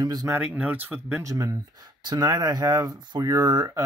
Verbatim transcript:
Numismatic Notes with Benjamin. Tonight I have for your uh,